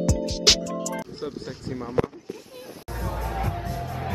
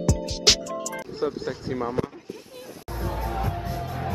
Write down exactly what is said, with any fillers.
What's up, sexy mama?